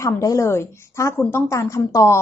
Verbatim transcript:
ทำได้เลยถ้าคุณต้องการคำตอบ